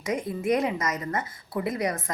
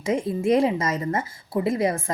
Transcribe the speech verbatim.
ഇന്ത്യയിലുണ്ടായിരുന്ന കുടിൽ വ്യവസായം